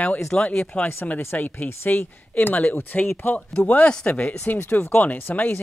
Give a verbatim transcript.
Now is lightly apply some of this A P C in my little teapot. The worst of it seems to have gone. It's amazing